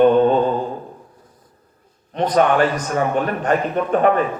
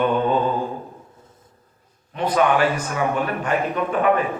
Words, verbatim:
মুসা আলাইহিস সালাম বললেন, ভাই কি করতে হবে?